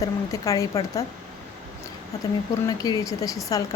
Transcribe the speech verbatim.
तर मग ते काळी पडतात. आता मी पूर्ण केळीची तशी साल